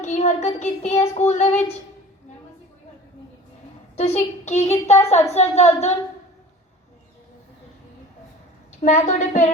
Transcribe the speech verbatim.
ਕੀ ਹਰਕਤ ਕੀਤੀ ਹੈ ਸਕੂਲ ਦੇ ਵਿੱਚ? ਤੁਸੀਂ ਕੀ ਕੀਤਾ? ਸੱਚ ਸੱਚ ਦੱਸ ਦਿਓ। ਮੈਂ ਤੁਹਾਡੇ ਪੇਰੈਂਟਸ